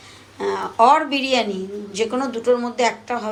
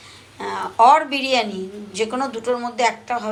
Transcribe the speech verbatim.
Or biryani, যে কোনো দুটোর মধ্যে একটা হবে।